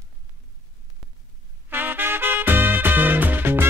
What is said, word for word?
(no speech)